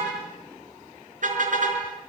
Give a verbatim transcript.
(no speech)